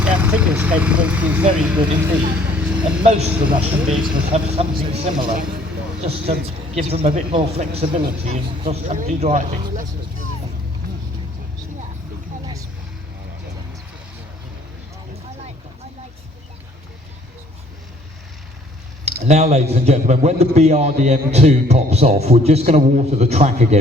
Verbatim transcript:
That figure capability is very good indeed, and most of the Russian vehicles have something similar, just to give them a bit more flexibility in cross-country driving. Now, ladies and gentlemen, when the B R D M two pops off, we're just going to water the track again.